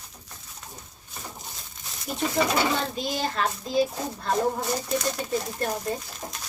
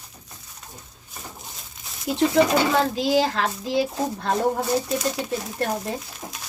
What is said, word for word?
কিছুটা পরিমাণ দিয়ে হাত দিয়ে খুব ভালোভাবে চেপে চেপে দিতে হবে।